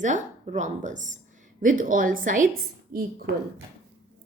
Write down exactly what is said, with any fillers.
a rhombus with all sides equal.